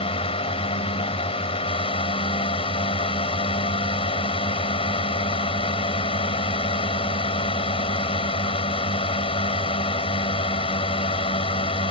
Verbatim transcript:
(no speech)